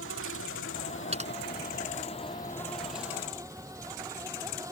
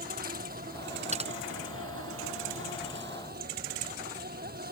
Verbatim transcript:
(no speech)